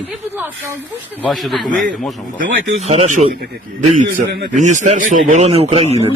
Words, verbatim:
Ви, будь ласка, озвучте ваші документи. Можемо? Давайте озвучити. Хорошо, дивіться, Міністерство оборони України.